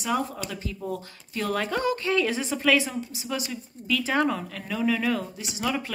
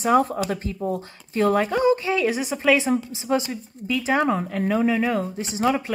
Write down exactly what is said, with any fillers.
myself, other people feel like, oh, okay, is this a place I'm supposed to beat down on? And no, no, no, this is not a place